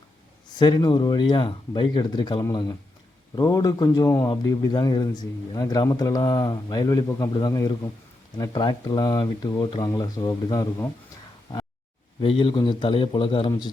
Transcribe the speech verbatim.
சரின்னு ஒரு வழியாக பைக் எடுத்துகிட்டு கிளம்பலாங்க. ரோடு கொஞ்சம் அப்படி இப்படி தாங்க இருந்துச்சு. ஏன்னா கிராமத்துலலாம் வயல்வெளி பக்கம் அப்படி தாங்க இருக்கும். ஏன்னா டிராக்டர்லாம் விட்டு ஓட்டுறாங்களே, ஸோ அப்படி தான் இருக்கும். வெயில் கொஞ்சம் தலையை புழக்க ஆரம்பிச்சிச்சு.